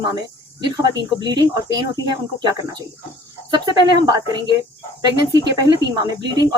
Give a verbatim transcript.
माह में जिन खवातीन को ब्लीडिंग और पेन होती है उनको क्या करना चाहिए। सबसे पहले हम बात करेंगे प्रेगनेंसी के पहले तीन माह में ब्लीडिंग